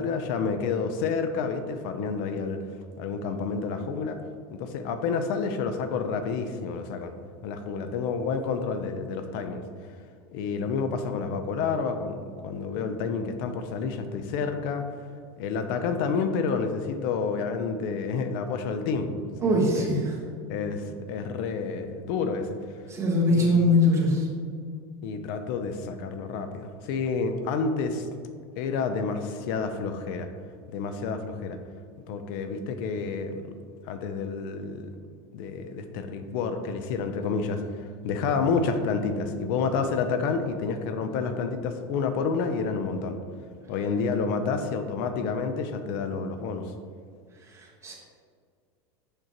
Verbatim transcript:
ya me quedo cerca, ¿viste? Farmeando ahí el, algún campamento de la jungla. Entonces apenas sale yo lo saco rapidísimo, lo saco en la jungla. Tengo un buen control de, de los timings. Y lo mismo pasa con las vacolarvas, cuando, cuando veo el timing que están por salir ya estoy cerca. El atacán también, pero necesito obviamente el apoyo del team. Uy, sí. Es, es re duro ese. Sí, son bichos muy duros. Y trato de sacarlo rápido. Sí, antes era demasiada flojera, demasiada flojera. Porque viste que antes del, de, de este rework que le hicieron, entre comillas, dejaba muchas plantitas. Y vos matabas el atacán y tenías que romper las plantitas una por una y eran un montón. Hoy en día lo matás y automáticamente ya te da los, los bonus.